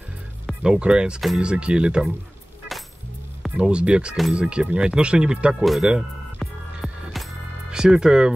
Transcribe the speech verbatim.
на украинском языке или там на узбекском языке, понимаете? Ну, что-нибудь такое, да? Все это